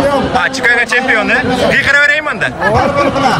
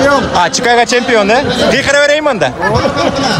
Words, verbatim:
Ha, çıkan çempionu. Bir kere vereyim onda.